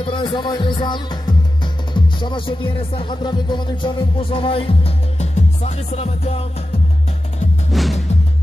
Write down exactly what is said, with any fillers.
برای زمان گزال شما شدی رسال خطر میگم دیگه چند موسوایی ساقی سلامتی